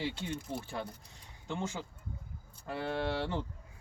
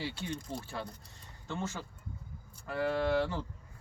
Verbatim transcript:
який він пух тягне. Тому що е, ну,